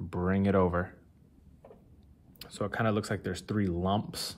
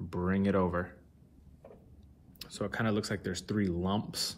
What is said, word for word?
bring it over. So it kind of looks like there's three lumps.